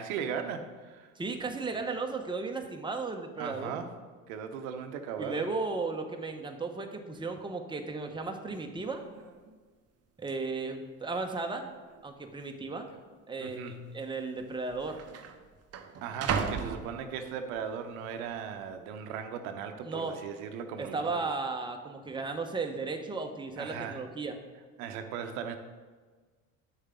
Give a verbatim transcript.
Casi le gana. Sí, casi le gana al oso, quedó bien lastimado el depredador. Ajá, quedó totalmente acabado. Y luego lo que me encantó fue que pusieron como que tecnología más primitiva, eh, avanzada, aunque primitiva, eh, uh-huh. en el depredador. Ajá, porque se supone que este depredador no era de un rango tan alto, por no, así decirlo. Como estaba los... como que ganándose el derecho a utilizar Ajá. la tecnología. Exacto, por eso también